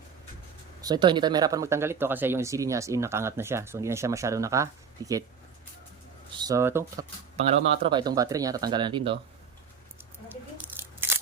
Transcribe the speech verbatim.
So ito, hindi tayo mahirapan magtanggal ito kasi yung L C D niya as in nakaangat na siya. So hindi na siya masyadong nakadikit. So itong pangalawa mga tropa, itong battery niya, tatanggalan natin to.